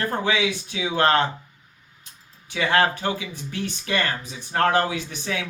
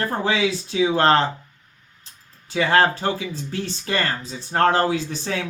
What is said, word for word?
different ways to uh, to have tokens be scams. It's not always the same